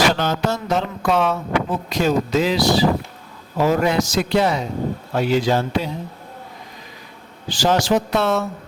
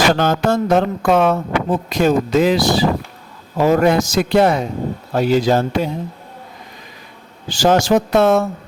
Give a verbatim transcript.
सनातन धर्म का मुख्य उद्देश्य और रहस्य क्या है, आइए जानते हैं। शाश्वतता